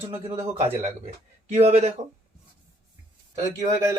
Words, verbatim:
জন্য কিন্তু দেখো কাজে লাগবে। কিভাবে দেখো, তাহলে কিভাবে কাজে